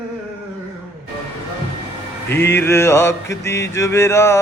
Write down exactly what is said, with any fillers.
ਹੀਰ ਅੱਖ ਦੀ ਜਵੇਰਾ